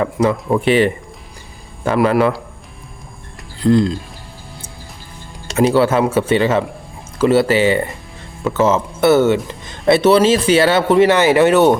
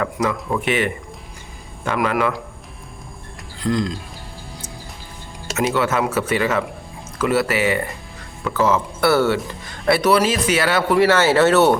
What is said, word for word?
ครับเนาะโอเคตามนั้นเนาะอืมอันนี้ก็ทำเกือบเสร็จแล้วครับก็เหลือแต่ประกอบเออไอตัวนี้เสียนะครับคุณวินัยเดี๋ยวให้ดู